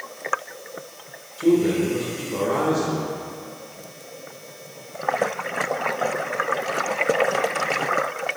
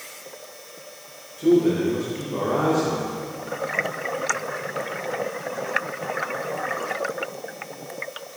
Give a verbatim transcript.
Till then, we must keep our eyes on.